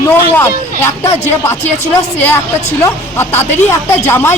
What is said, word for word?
no one, একটা যে বাঁচিয়েছিল সে একটা ছিল, আর তাদেরই একটা জামাই